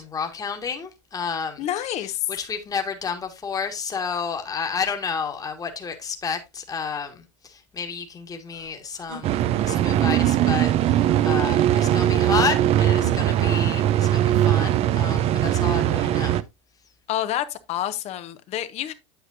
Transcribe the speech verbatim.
rock hounding. Um, nice. Which we've never done before, so I, I don't know uh, what to expect. Um, maybe you can give me some some advice, but uh, it's gonna be hot, and it's gonna be it's gonna be fun. Um, but that's all I really know. Oh, that's awesome. That you